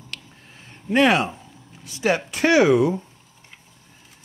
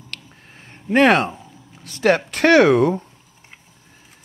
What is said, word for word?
Now, step two